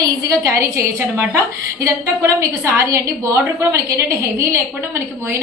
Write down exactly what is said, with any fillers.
ఈజీగా క్యారీ చేయొచ్చు అనమాట. ఇదంతా కూడా మీకు సారీ అండి. బార్డర్ కూడా మనకి ఏంటంటే హెవీ లేకుండా మనకి మోయిన